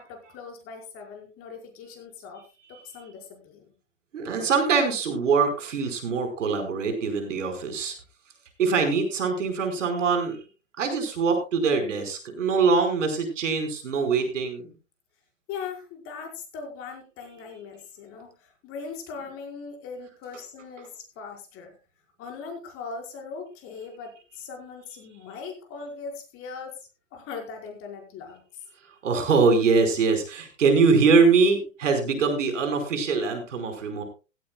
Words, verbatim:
laptop closed by seven, notifications off, took some discipline. And sometimes work feels more collaborative in the office. If I need something from someone, I just walk to their desk. No long message chains, no waiting. Yeah, that's the one thing I miss, you know. Brainstorming in person is faster. Online calls are okay, but someone's mic always fails or that internet lags. Oh, yes, yes. Can you hear me? Has become the unofficial anthem of remote.